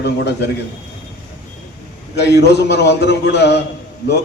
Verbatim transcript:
కూడా జరిగింది. ఇంకా ఈరోజు మనం అందరం కూడా